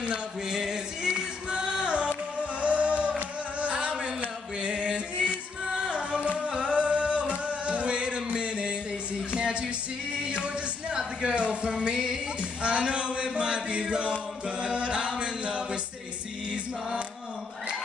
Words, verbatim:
in love with. She's mama. I'm in love with. She's mama. Wait a minute, Stacy, can't you see you're just not the girl for me? I know it might be wrong, but I'm in love with Stacy's mom.